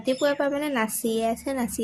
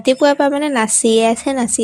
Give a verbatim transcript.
ৰাতিপুৱাৰ পৰা মানে নাচিয়ে আছে নাচি